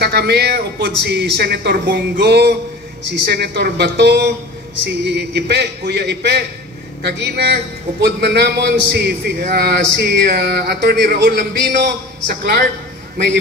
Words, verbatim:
Kami, upod si Senator Bongo, si Senator Bato, si Ipe, Kuya Ipe, kagina, upod man namon si, uh, si uh, Attorney Raul Lambino sa Clark, may